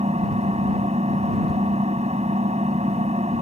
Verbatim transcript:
(no speech)